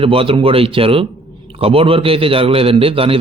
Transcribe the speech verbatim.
Bathroom కూడా ఇచ్చారు. Cupboard work అయితే జరగలేదండి, దానికి